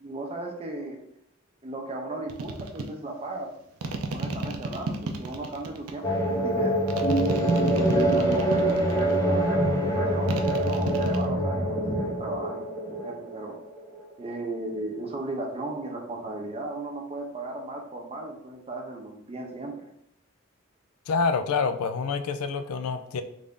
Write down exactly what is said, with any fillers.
Y vos sabes que lo que a uno le gusta, pues es la paga. Honestamente hablando, si uno cambia su tiempo, eh, es obligación y responsabilidad. Uno no puede pagar mal por mal, entonces está bien siempre. Claro, claro, pues uno hay que hacer lo que uno tiene